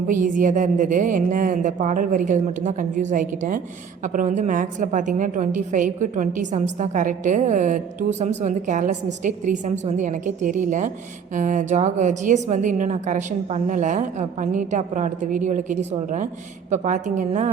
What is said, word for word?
ரொம்ப ஈஸியாக தான் இருந்தது. என்ன இந்த பாடல் வரிகள் மட்டும்தான் கன்ஃபியூஸ் ஆகிக்கிட்டேன். அப்புறம் வந்து மேக்ஸில் பார்த்தீங்கன்னா டுவெண்ட்டி ஃபைவ்க்கு டுவெண்ட்டி சம்ஸ் தான் கரெக்டு. டூ சம்ஸ் வந்து கேர்லெஸ் மிஸ்டேக், த்ரீ சம்ஸ் வந்து எனக்கே தெரியல. ஜாக் ஜிஎஸ் வந்து இன்னும் நான் கரெக்ஷன் பண்ணலை, பண்ணிவிட்டு அப்புறம் அடுத்த வீடியோவில் கேட்டி சொல்கிறேன். இப்போ பார்த்தீங்கன்னா